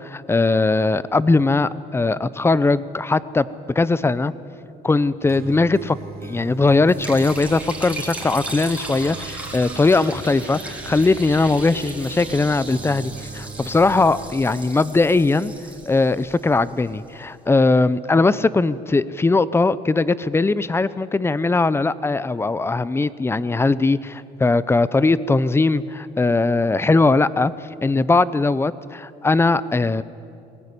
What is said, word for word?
آه، قبل ما آه، اتخرج حتى بكذا سنه كنت دماغي تفك... يعني اتغيرت شويه وبقيت افكر بشكل عقلاني شويه، آه، طريقه مختلفه خلتني ان انا ما اواجهش المشاكل اللي انا قابلتها دي. فبصراحه يعني مبدئيا آه، الفكره عجباني. آم، انا بس كنت في نقطه كده جت في بالي، مش عارف ممكن نعملها ولا لا، او او اهميه يعني هل دي ك- كطريقه تنظيم آه، حلوه ولا لا. ان بعد دوت انا آه،